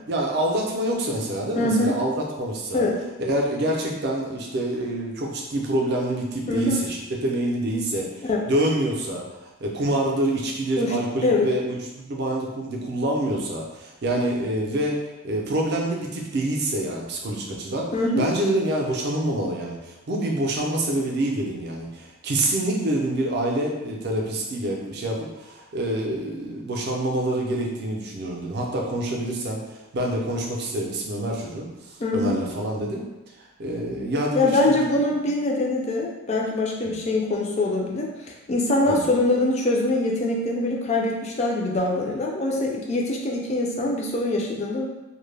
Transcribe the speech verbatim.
Yani aldatma yoksa mesela değil mi? Hı hı. Mesela aldatmamışsa, evet. Eğer gerçekten işte çok ciddi problemli bir tip değilse, şiddete meyilli değilse, evet. Dövmüyorsa, kumardır, içkidir, evet. Alkolik evet. Ve uyuşturucu madde kullanmıyorsa, yani e, ve e, problemli bir tip değilse yani psikolojik açıdan, hı hı. Bence dedim yani boşanılmamalı yani. Bu bir boşanma sebebi değil dedim yani. Kesinlikle dedim bir aile terapistiyle bir şey yapıp e, boşanmamaları gerektiğini düşünüyorum dedim. Hatta konuşabilirsem ben de konuşmak isterim, ismi Ömer çocuğum, Ömer'le falan dedim. E, yani ya bence işte... bunun bir nedeni de belki başka bir şeyin konusu olabilir. İnsanlar sorunlarını çözme yeteneklerini böyle kaybetmişler gibi davranıyorlar. Oysa iki yetişkin iki insan bir sorun yaşadığını